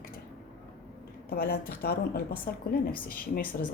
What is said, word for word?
طبعا لازم تختارون البصل كله نفس الشيء، ما يصير